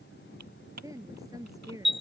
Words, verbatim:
Then, with some spirit,